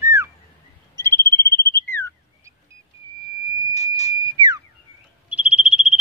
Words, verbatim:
(no speech)